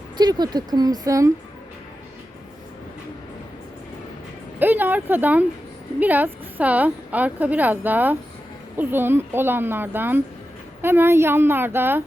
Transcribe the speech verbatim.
Triko takımımızın ön arkadan biraz kısa, arka biraz daha uzun olanlardan hemen yanlarda